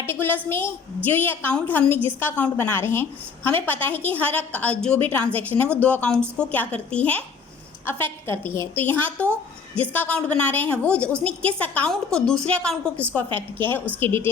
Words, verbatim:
Particulars में जो ये अकाउंट हमने जिसका अकाउंट बना रहे हैं, हमें पता है कि हर जो भी ट्रांजैक्शन है वो दो अकाउंट्स को क्या करती है, अफेक्ट करती है। तो यहाँ तो जिसका अकाउंट बना रहे हैं वो उसने किस अकाउंट को, दूसरे अकाउंट को किसको अफेक्ट किया है उसकी डिटेल